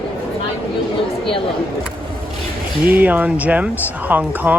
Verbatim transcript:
My room looks yellow. Yeon Gems, Hong Kong.